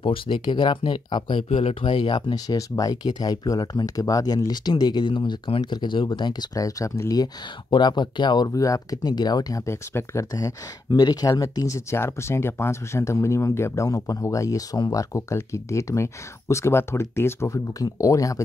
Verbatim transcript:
Reports देखिए। अगर आपने आपका आईपीओ अलर्ट हुआ है या आपने शेयर्स बाई किए थे आईपीओ अलर्टमेंट के बाद यानी लिस्टिंग दे के दिन, तो मुझे कमेंट करके जरूर बताएं किस प्राइस पे आपने लिए और आपका क्या ओवरव्यू है, आप कितनी गिरावट यहाँ पे एक्सपेक्ट करते हैं। मेरे ख्याल में तीन से चार परसेंट या पाँच परसेंट तक मिनिमम गैप डाउन ओपन होगा ये सोमवार को, कल की डेट में। उसके बाद थोड़ी तेज़ प्रॉफिट बुकिंग और यहाँ पे